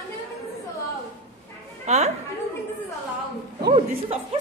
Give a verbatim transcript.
I don't think this is allowed. Huh? I don't think this is allowed. Oh, this is of course.